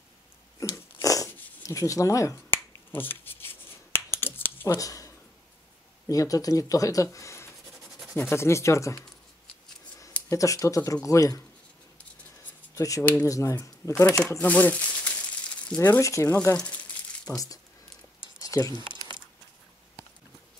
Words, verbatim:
Ничего не сломаю. Вот. Вот. Нет, это не то. Это... Нет, это не стерка. Это что-то другое. То, чего я не знаю. Ну, короче, тут в наборе две ручки и много паст. Стержня.